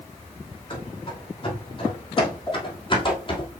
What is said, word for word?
(no speech)